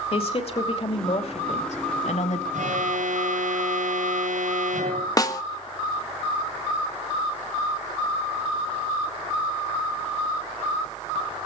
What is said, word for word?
Misfits were becoming more frequent, and on the